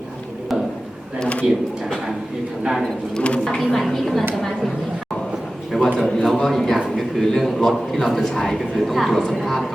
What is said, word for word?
ได้รับเกียรติจากการที่ทำได้ในปีรุ่นปีใหม่ที่กำลังจะมาถึงนี้ค่ะไม่ว่าจะแล้วก็อีกอย่างก็คือเรื่องรถที่เราจะใช้ก็คือต้องตรวจสภาพ